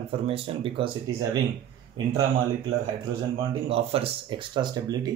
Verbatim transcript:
conformation because it is having intramolecular hydrogen bonding, offers extra stability.